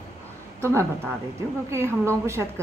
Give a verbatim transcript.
तो मैं बता देती हूँ, क्योंकि हम लोगों को शायद